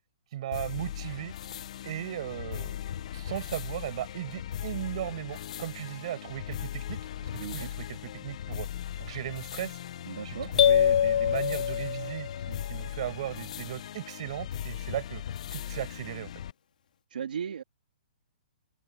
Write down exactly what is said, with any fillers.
qui m'a motivé et euh, sans le savoir, elle m'a aidé énormément, comme tu disais, à trouver quelques techniques. Du coup, j'ai trouvé quelques techniques pour, pour gérer mon stress. J'ai trouvé des, des manières de réviser qui, qui m'ont fait avoir des, des notes excellentes et c'est là que tout s'est accéléré en fait. Tu as dit